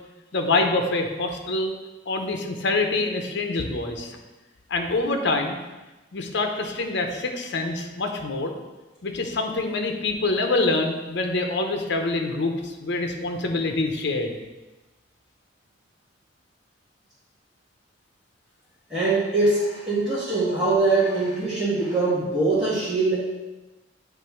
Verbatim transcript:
the vibe of a hostel, or the sincerity in a stranger's voice. And over time, you start trusting that sixth sense much more, which is something many people never learn when they always travel in groups where responsibility is shared. And it's interesting how that intuition becomes both a shield